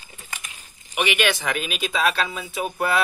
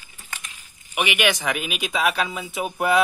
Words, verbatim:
Oke guys, hari ini kita akan mencoba